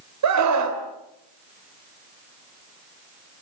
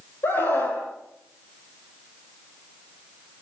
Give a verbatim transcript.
(no speech)